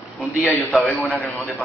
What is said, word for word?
Un día yo estaba en una reunión de